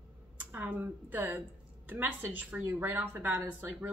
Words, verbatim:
um, the the message for you right off the bat is like really